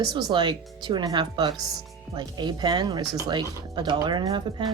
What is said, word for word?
This was like two and a half bucks, like a pen, versus like a dollar and a half a pen.